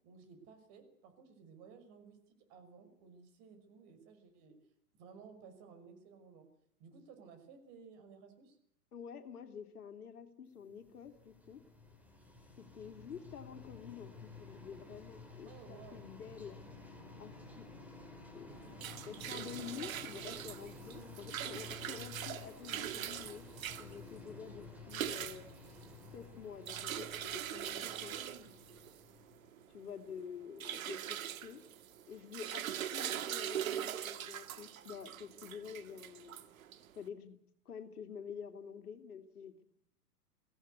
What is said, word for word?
Donc, je ne l'ai pas fait. Par contre, j'ai fait des voyages linguistiques avant, au lycée et tout. Et ça, j'ai vraiment passé un excellent moment. Du coup, toi, t'en as fait des, un Erasmus? Ouais, moi j'ai fait un Erasmus en Écosse du coup. C'était juste avant le Covid en plus. C'était vraiment une belle activité. Cette pandémie, je ne vais pas faire rentrer. En fait, on est resté à cause de l'année. J'étais déjà depuis sept mois. Donc, tu vois, de chercher. Et je voulais absolument bah, parce que déjà, il y avait un... fallait que je... quand même que je m'améliore en anglais, même si j'étais